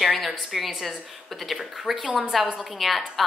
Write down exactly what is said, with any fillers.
sharing their experiences with the different curriculums I was looking at.